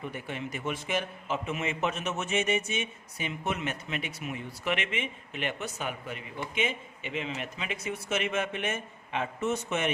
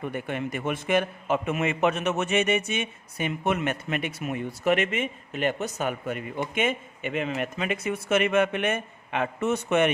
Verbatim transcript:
to देख एमती whole square up to मुझे पर्यंत बुझे देछि सिंपल मैथमेटिक्स मु यूज करी पिले आपको सॉल्व करी ओके एबे हम मैथमेटिक्स यूज करबा पिले टू स्क्वायर